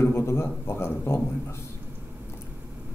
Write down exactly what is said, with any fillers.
ることが分かると思います。